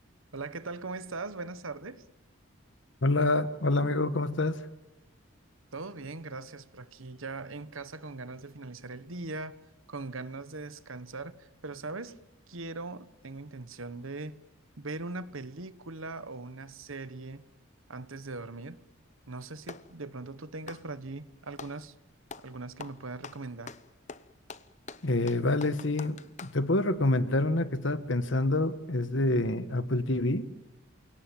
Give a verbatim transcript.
Hola, ¿qué tal? ¿Cómo estás? Buenas tardes. Hola, hola amigo, ¿cómo estás? Todo bien, gracias. Por aquí ya en casa con ganas de finalizar el día, con ganas de descansar, pero ¿sabes? Quiero, tengo intención de ver una película o una serie antes de dormir. No sé si de pronto tú tengas por allí algunas, algunas que me puedas recomendar. Eh, vale, sí, te puedo recomendar una que estaba pensando, es de Apple T V.